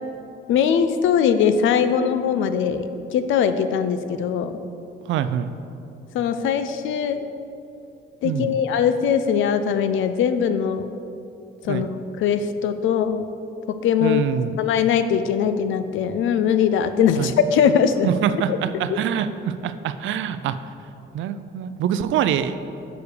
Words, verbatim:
メインストーリーで最後の方まで行けたはいけたんですけど、はいはい、その最終的にアルセウスに会うためには全部のそのクエストとポケモンを捕まえないといけないってなって、うん、うん、無理だってなっちゃいました。はい、あ、なるほどな。僕そこまで